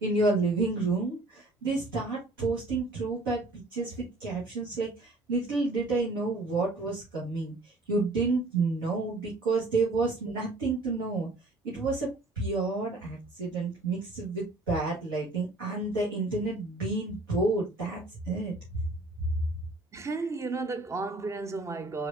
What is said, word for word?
in your living room. They start posting throwback pictures with captions like, little did I know what was coming. You didn't know because there was nothing to know. It was a pure accident mixed with bad lighting and the internet being bored. That's it. And you know the confidence, oh my god.